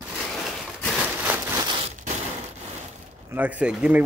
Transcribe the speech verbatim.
Like I said, give me